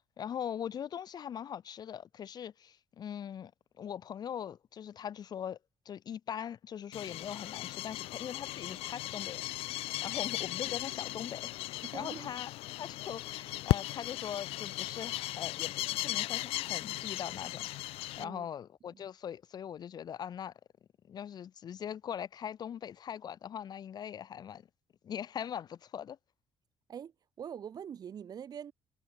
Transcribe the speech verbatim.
然后我觉得东西还蛮好吃的，可是，嗯，我朋友就是他就说就一般，就是说也没有很难吃，但是他因为他自己是他是东北人，然后我们我们都叫他小东北，然后他他就呃他就说就不是呃也不不能算是很地道那种，然嗯。后我就所以所以我就觉得啊，那要是直接过来开东北菜馆的话，那应该也还蛮也还蛮不错的。哎，我有个问题，你们那边